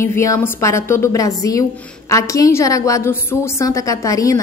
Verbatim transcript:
Enviamos para todo o Brasil. Aqui em Jaraguá do Sul, Santa Catarina,